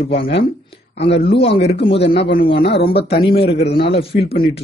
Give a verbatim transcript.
இருப்பாங்க. அங்க லூ அங்க இருக்கும்போது என்ன பண்ணுவான்னா ரொம்ப தனிமையா இருக்கிறதுனால ஃபீல் பண்ணிட்டு